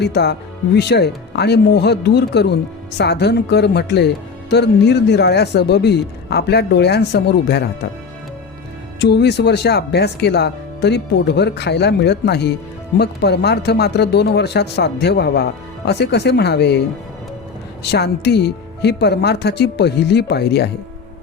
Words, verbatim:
विषय आणि मोह दूर करून साधन कर म्हटले तर निरनिराळ्या सबबी आपल्या डोळ्यांसमोर उभ्या राहतात. चोवीस वर्ष अभ्यास केला तरी पोटभर खायला मिळत नाही, मग परमार्थ मात्र दोन वर्षात साध्य व्हावा असे कसे म्हणावे? शांती ही परमार्थाची पहिली पायरी आहे.